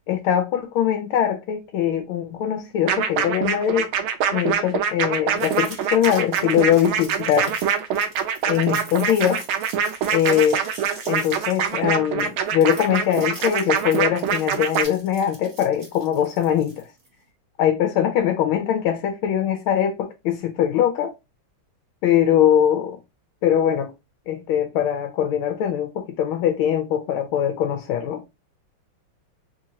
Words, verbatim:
Estaba por comentarte que un conocido que tengo en Madrid me hizo eh, la petición a ver si lo iba a visitar en estos días. Eh, entonces, am, yo le comenté a él que yo soy ahora final de año desmeante para ir como dos semanitas. Hay personas que me comentan que hace frío en esa época, que si estoy loca, pero, pero bueno, este, para coordinar tener un poquito más de tiempo para poder conocerlo.